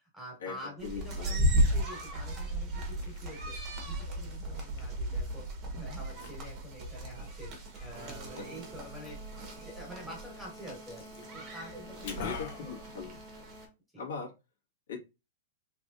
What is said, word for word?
আর একদম। তাদের যদি যখন আমি শিখিয়ে দিয়েছি তারা কিন্তু অনেক কিছু শিখিয়েছে। বিশেষ করে কিন্তু আমার মা যে দেখো আমার ছেলে এখন এখানে আছে। আ মানে এই স মানে মানে বাসার কাছে আছে আরকি। তো তার কিন্তু জি, এটা খুবই ভালো। জি। আবার এই